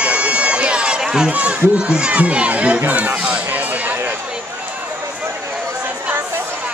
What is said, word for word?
It's fourth and two.